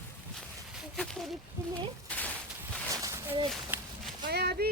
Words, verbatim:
Çocuk delikli. Evet. Bayağı bir